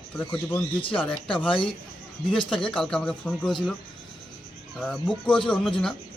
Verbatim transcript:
তাদের ক্ষতিপূরণ দিয়েছি। আর একটা ভাই বিদেশ থেকে কালকে আমাকে ফোন করেছিল, বুক করেছিল অন্য জনা,